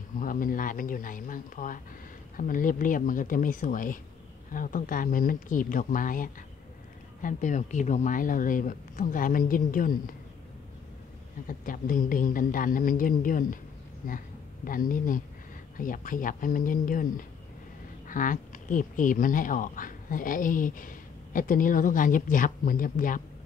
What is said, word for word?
ว่ามันลายมันอยู่ไหนมั่งเพราะว่าถ้ามันเรียบๆมันก็จะไม่สวยเราต้องการเหมือนมันกลีบดอกไม้อะถ้าเป็นแบบกลีบดอกไม้เราเลยแบบต้องการมันย่นย่นแล้วก็จับดึงดึงดันดันให้มันย่นย่นนะดันนิดนึงขยับขยับให้มันย่นย่นหากลีบกลีบมันให้ออกไอ้ไอ้ตัวนี้เราต้องการยับยับเหมือนยับยับ